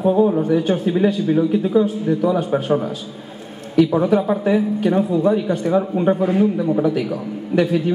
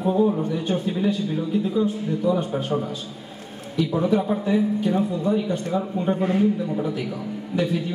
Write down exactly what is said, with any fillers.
juego los derechos civiles y políticos de todas las personas. Y por otra parte, quieren juzgar y castigar un referéndum democrático. Definitivamente